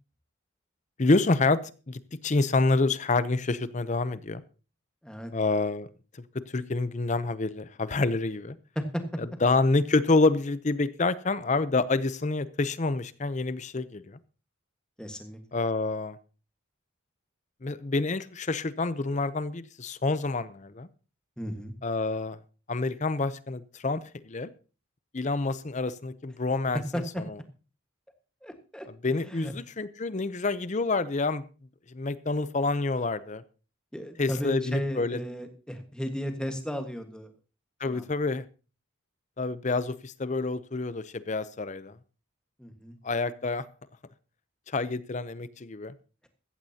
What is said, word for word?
Biliyorsun hayat gittikçe insanları her gün şaşırtmaya devam ediyor. Evet. Aaa, tıpkı Türkiye'nin gündem haberi haberleri gibi. Ya, daha ne kötü olabilir diye beklerken abi daha acısını ya taşımamışken yeni bir şey geliyor. Kesinlikle. Aaa, me beni en çok şaşırtan durumlardan birisi son zamanlarda, Hı hı. aaa, Amerikan Başkanı Trump ile Elon Musk'ın arasındaki bromance'in sonu. Ya, beni üzdü çünkü ne güzel gidiyorlardı ya. McDonald's falan yiyorlardı. Eee, tabii Tesla'ya binip şey, böyle. eee, eh hediye Tesla alıyordu Tabii, Trump. tabii. Tabii, Beyaz Ofis'te böyle oturuyordu, şey, Beyaz Saray'da. Hı hı. Ayakta çay getiren emekçi gibi.